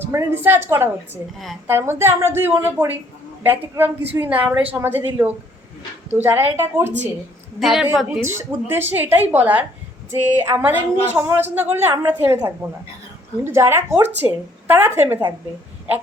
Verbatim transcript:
মানে রিসার্চ করা হচ্ছে, হ্যাঁ তার মধ্যে আমরা দুই বোনও পড়ি, ব্যতিক্রম কিছুই না, আমরা সমাজেরই লোক। তো যারা এটা করছে তাদের উদ্দেশ্যে এটাই বলার যে আমাদের নিয়ে সমালোচনা করলে আমরা থেমে থাকবো না, কিন্তু যারা করছে তারা থেমে থাকবে।